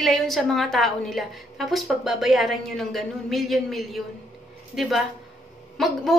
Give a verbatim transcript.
Sila yun sa mga tao nila. Tapos pagbabayaran nyo ng ganun, milyon-milyon. Diba? Mag